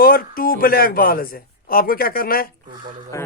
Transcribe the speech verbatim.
और to black balls है। आपको क्या करना है,